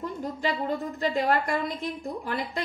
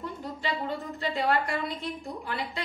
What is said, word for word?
দুধটা গুঁড়ো দুধটা দেওয়ার কারণে কিন্তু অনেকটা